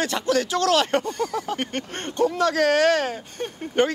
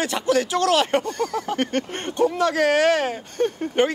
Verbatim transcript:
자꾸 내 쪽으로 와요. 겁나게. 여기